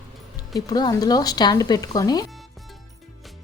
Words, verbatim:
ఇప్పుడు అందులో స్టాండ్ పెట్టుకొని